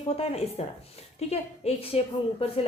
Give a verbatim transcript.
होता है ना, इस तरह। ठीक है, एक शेप हम ऊपर से